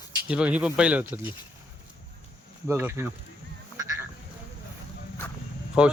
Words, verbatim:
ही बघ, ही पण पहिल्या होतात बघा तुम्ही.